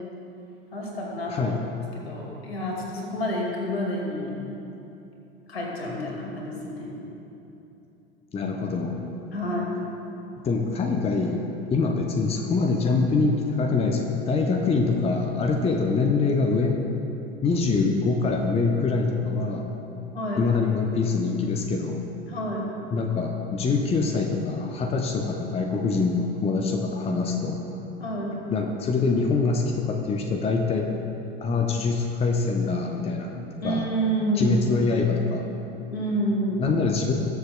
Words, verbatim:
話したらなとはい。思ったんですけど、いや、ちょっとそこまで行くまでに帰っちゃうみたいな感じですね。なるほど。はい。でも海外、今別にそこまでジャンプ人気高くないですよ。大学院とか、ある程度年齢が上、にじゅうごから上くらいとかは、はい。未だにワンピース人気ですけど、はい。なんかじゅうきゅうさいとかはたちとかの外国人の友達とかと話すと、はい。なんかそれで日本が好きとかっていう人は大体、ああ、呪術廻戦だ、みたいな、とうか、ーん。鬼滅の刃とか、うーん。なんなら自分